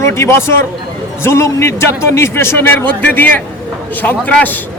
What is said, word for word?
পনেরোটি বছর জুলুম নির্যাতন নিষ্পেষণের মধ্যে দিয়ে সন্ত্রাস